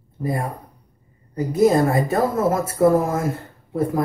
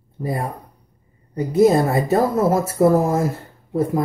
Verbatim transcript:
Now, again, I don't know what's going on with my